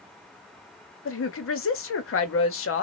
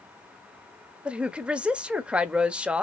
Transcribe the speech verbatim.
"But who could resist her?" cried Rose, shocked.